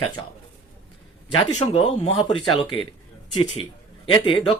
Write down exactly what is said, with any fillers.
Catch up. জাতিসংঘ মহাপরিচালকের চিঠি, এতে